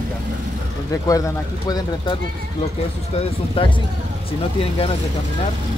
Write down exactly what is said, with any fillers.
Pues recuerden, aquí pueden rentar lo que es ustedes un taxi. Si no tienen ganas de caminar,